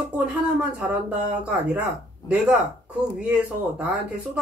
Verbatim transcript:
무조건 하나만 잘한다가 아니라 내가 그 위에서 나한테 쏟아